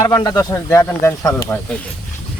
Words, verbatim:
কার্বনটা দশ মিনিট দেন দেন সারুর ভাই